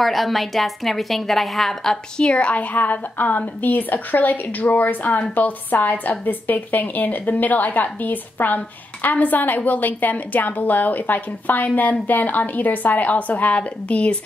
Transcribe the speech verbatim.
part of my desk and everything that I have up here, I have um, these acrylic drawers on both sides of this big thing in the middle. I got these from Amazon. I will link them down below if I can find them. Then on either side I also have these